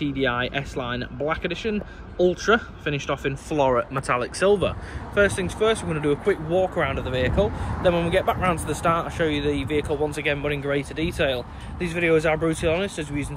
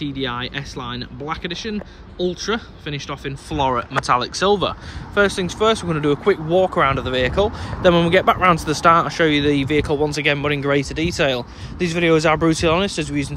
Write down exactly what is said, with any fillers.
T D I S-Line Black Edition Ultra, finished off in Floret Metallic Silver. First things first, we're going to do a quick walk around of the vehicle. Then when we get back round to the start, I'll show you the vehicle once again, but in greater detail. These videos are brutally honest, as we're using